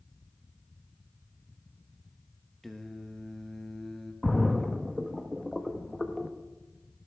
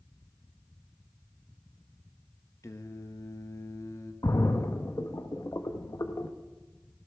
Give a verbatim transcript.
Do